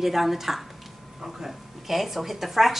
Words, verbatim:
it on the top. Okay. Okay, so hit the fraction